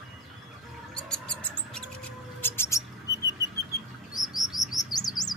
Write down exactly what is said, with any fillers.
(no speech)